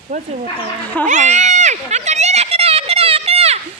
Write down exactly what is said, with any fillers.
వచ్చి పోతావా?